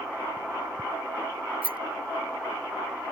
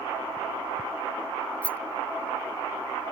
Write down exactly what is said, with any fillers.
(no speech)